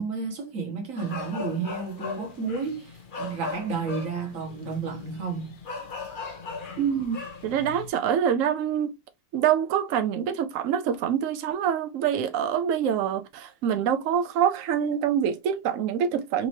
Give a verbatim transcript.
Mới xuất hiện mấy cái hình ảnh đùi heo Trung Quốc muối rải đầy ra toàn đông lạnh không. Ừm, thật ra đáng sợ, thật ra, ưm, đâu có cần những cái thực phẩm đó, thực phẩm tươi sống, ơ, bây ở bây giờ mình đâu có khó khăn trong việc tiếp cận những cái thực phẩm